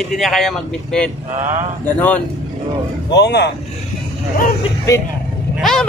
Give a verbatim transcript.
Hindi niya kaya magbitbit. Ah. Ganon. Oo nga. Bitbit. Ah,